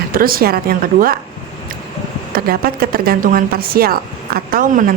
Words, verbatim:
Terus syarat yang kedua, terdapat ketergantungan parsial atau menentukan